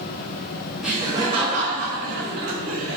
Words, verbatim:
(no speech)